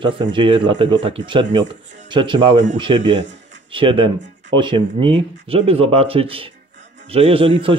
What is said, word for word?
czasem dzieje, dlatego taki przedmiot przetrzymałem u siebie siedem osiem dni, żeby zobaczyć, że jeżeli coś